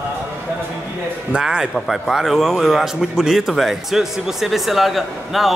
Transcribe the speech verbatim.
Não, papai, para, eu amo, eu acho muito bonito, velho. Se, se você ver, você larga na hora.